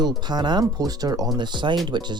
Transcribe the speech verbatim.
Panam poster on the side, which is